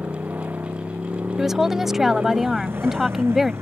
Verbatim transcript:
He was holding Estrella by the arm and talking very